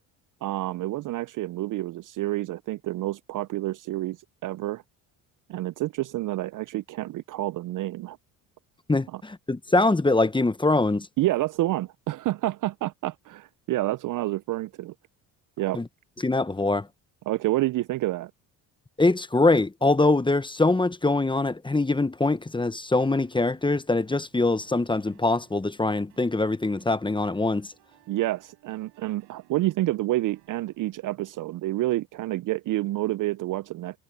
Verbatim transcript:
Um, it wasn't actually a movie, it was a series. I think their most popular series ever. And it's interesting that I actually can't recall the name. Uh, It sounds a bit like Game of Thrones. yeah, that's the one. Yeah, that's the one I was referring to. Yeah. I've seen that before. Okay, what did you think of that? It's great, although there's so much going on at any given point because it has so many characters that it just feels sometimes impossible to try and think of everything that's happening on at once. Yes, and and what do you think of the way they end each episode? They really kind of get you motivated to watch the next